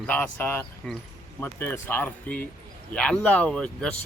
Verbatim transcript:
ದಾಸ ಮತ್ತು ಸಾರಥಿ ಎಲ್ಲ ದರ್ಶನ